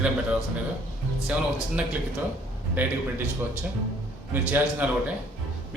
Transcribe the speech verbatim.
ఏం పెట్టాల్సిన లేదు. సెవెన్ ఒక చిన్న క్లిక్తో డైరెక్ట్గా పెట్టించుకోవచ్చు. మీరు చేయాల్సిన ఒకటే,